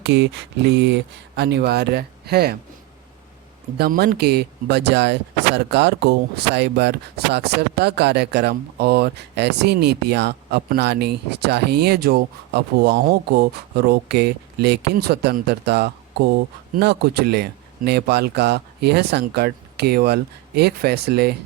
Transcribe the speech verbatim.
के लिए अनिवार्य है। दमन के बजाय सरकार को साइबर साक्षरता कार्यक्रम और ऐसी नीतियां अपनानी चाहिए जो अफवाहों को रोके लेकिन स्वतंत्रता को न कुचले। नेपाल का यह संकट केवल एक फैसले